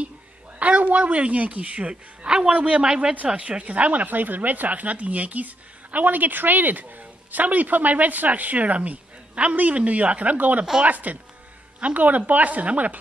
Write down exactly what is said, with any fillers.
I don't want to wear a Yankees shirt. I want to wear my Red Sox shirt because I want to play for the Red Sox, not the Yankees. I want to get traded. Somebody put my Red Sox shirt on me. I'm leaving New York and I'm going to Boston. I'm going to Boston. I'm going to play.